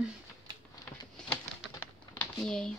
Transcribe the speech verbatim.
Yay.